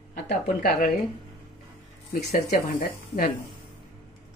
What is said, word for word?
आता आपण कारळे मिक्सरच्या भांड्यात घालू.